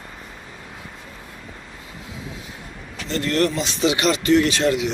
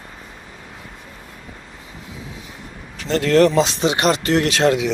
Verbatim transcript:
Ne diyor? Mastercard diyor, geçer diyor.